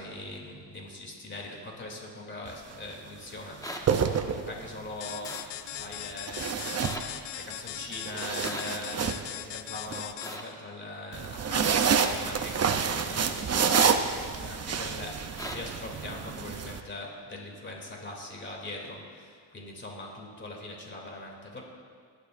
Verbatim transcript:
dei, dei musicisti inediti per quanto adesso comunque la eh, posizione, anche solo sai, le, le canzoncine le, che si cantavano tra le riesco a piano probabilmente dell'influenza classica dietro, quindi insomma tutto alla fine ce l'ha veramente.